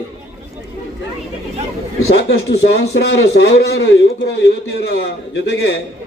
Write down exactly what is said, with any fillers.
ಸಾಕಷ್ಟು ಸಹಸ್ರಾರು ಸಾವಿರಾರು ಯುವಕರು ಯುವತಿಯರ ಜೊತೆಗೆ